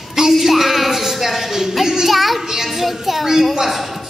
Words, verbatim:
These two parents especially really answered three questions.